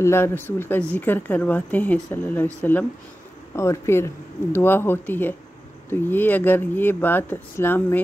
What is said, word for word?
अल्लाह रसूल का ज़िक्र करवाते हैं सल्लल्लाहु अलैहि वसल्लम और फिर दुआ होती है। तो ये अगर ये बात इस्लाम में